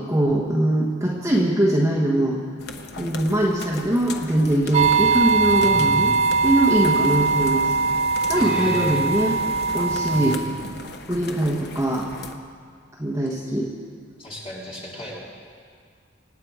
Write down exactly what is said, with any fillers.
こう、うん、がっつり肉じゃないのも、うん、毎日食べても全然いけるっていう感じのご飯ねっていうのもいいのかなと思います。タイのタイ料理もね、美味しいグリーンカレーとかあの大好き。確かに確かにタイの